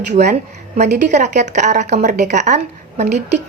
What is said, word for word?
Tujuan, mendidik rakyat ke arah kemerdekaan, mendidik